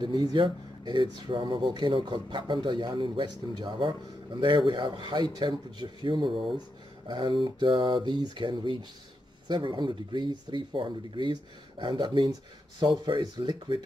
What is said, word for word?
Indonesia. It's from a volcano called Papandayan in Western Java, and there we have high temperature fumaroles, and uh, these can reach several hundred degrees, three, four hundred degrees, and that means sulfur is liquid